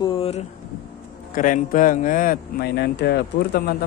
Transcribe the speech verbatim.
Keren banget mainan dapur teman-teman.